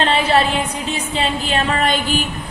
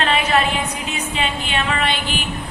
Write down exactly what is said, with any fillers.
बनाई जा रही हैं, सी टी स्कैन की, एम आर आई की,